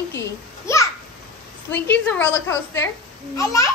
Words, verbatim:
Slinky. Yeah. Slinky's a roller coaster. I like